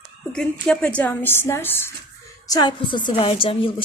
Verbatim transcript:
Bugün yapacağım işler, çay posası vereceğim yılbaşı